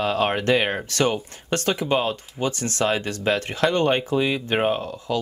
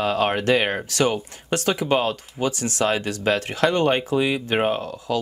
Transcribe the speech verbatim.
are there. So let's talk about what's inside this battery. Highly likely there are a whole